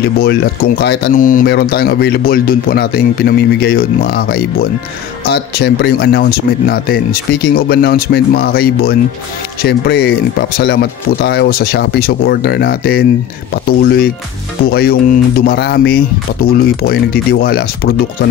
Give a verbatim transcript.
at kung kahit anong meron tayong available, dun po natin pinamimigay yun mga kaibon. At syempre yung announcement natin. Speaking of announcement mga kaibon, syempre nagpapasalamat po tayo sa Shopee supporter natin. Patuloy po kayong dumarami, patuloy po kayong nagtitiwala sa produkto